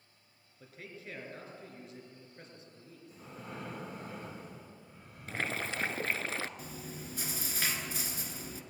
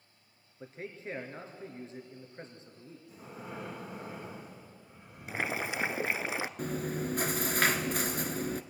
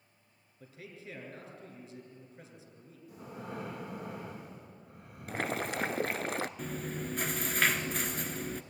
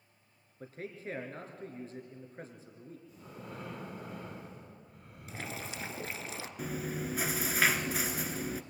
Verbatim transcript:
But take care not to use it in the presence of the weak.